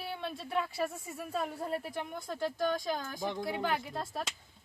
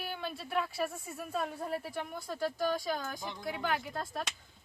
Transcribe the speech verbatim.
म्हणजे द्राक्षाचा सीझन चालू झाला त्याच्यामुळे सतत शेतकरी बागेत असतात.